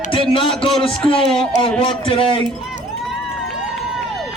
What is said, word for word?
did not go to school or work today.